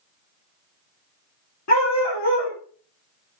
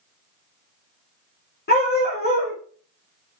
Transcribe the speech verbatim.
(no speech)